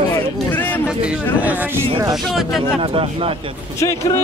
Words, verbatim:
Що це таке?